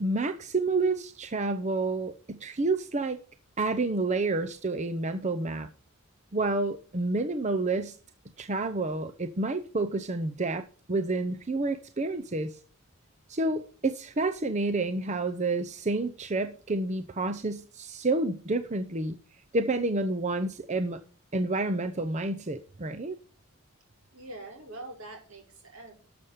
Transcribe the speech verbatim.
Maximalist travel, it feels like adding layers to a mental map, while minimalist travel, it might focus on depth within fewer experiences. So it's fascinating how the same trip can be processed so differently depending on one's em- environmental mindset, right? Yeah, well, that makes sense.